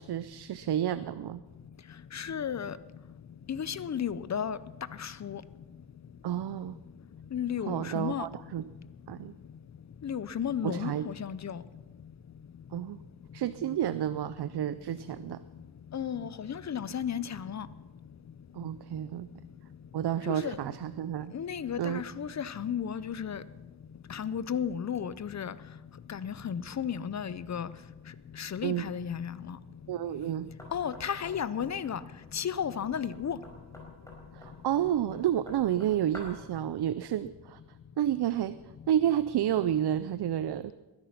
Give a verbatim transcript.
是是谁演的吗？是一个姓柳的大叔。哦，柳什么？哎，柳什么龙好像叫。哦，是今年的吗？还是之前的？哦，好像是两三年前了。OK OK， 我到时候查查看看。那个大叔是韩国，就是、嗯、韩国中五路，就是感觉很出名的一个实力派的演员了。嗯嗯嗯。哦，他还演过那个《七号房的礼物》。哦，那我那我应该有印象，也是，那应该还那应该还挺有名的，他这个人。